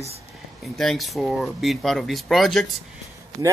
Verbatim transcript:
and thanks for being part of these projects.